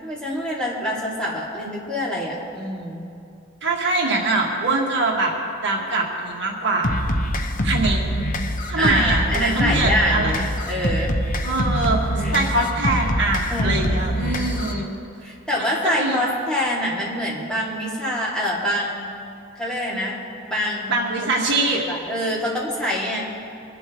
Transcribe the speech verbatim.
ทำไมฉันต้องเรียนราชศัพท์อะเรียนไปเพื่ออะไรอะถ้าถ้าอย่างนั้นอ่ะอ้วนจะแบบเดากับอันนี้มากกว่าคณิตทำไมอ่ะอันนั้นหลายอย่างเออเออไซคอสแทนอ่ะอะไรเงี้ยแต่ว่าไซคอสแทนอ่ะมันเหมือนบางวิชาเออบางเขาเรียกอะไรนะบางบางวิชาชีพเออเขาต้องใช้อ่ะ